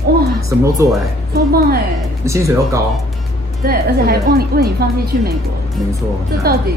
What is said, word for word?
哇，什么都做哎，超棒哎，薪水又高，对，而且还忘你为你放弃去美国，没错，这到底